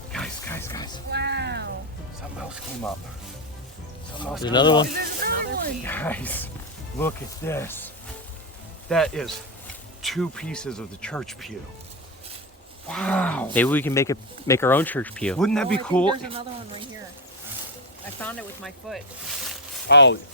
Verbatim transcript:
Guys, guys, guys. Wow. Something else came up. Something else There's another up. one. Another one. Guys, look at this. That is two pieces of the church pew. Wow. Maybe we can make a make our own church pew. Wouldn't that oh, be I cool? Think there's another one right here. I found it with my foot. Oh.